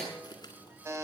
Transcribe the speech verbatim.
(no speech)